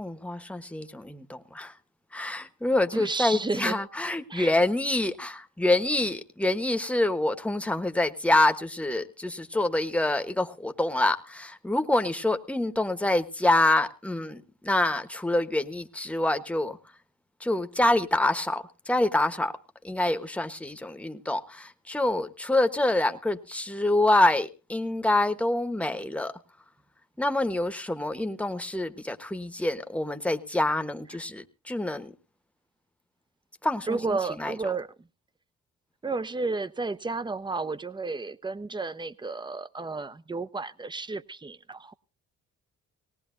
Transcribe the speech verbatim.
种花算是一种运动吗？如果就在家园艺，园艺园艺是我通常会在家就是就是做的一个一个活动啦。如果你说运动在家，嗯，那除了园艺之外，就就家里打扫，家里打扫应该也算是一种运动。就除了这两个之外，应该都没了。那么你有什么运动是比较推荐我们在家能就是就能放松心情那一种？如果如果是在家的话，我就会跟着那个呃油管的视频，然后